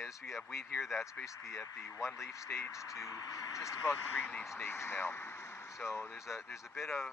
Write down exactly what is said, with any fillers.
Is we have wheat here that's basically at the one leaf stage to just about three leaf stage now. So there's a there's a bit of